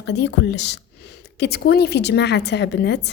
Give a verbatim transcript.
قدي كلش. كي تكوني في جماعة تاع بنات